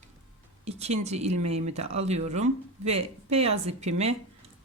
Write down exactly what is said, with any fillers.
ikinci ilmeğimi de alıyorum ve beyaz ipimi